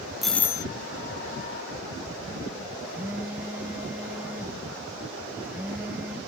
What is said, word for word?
(no speech)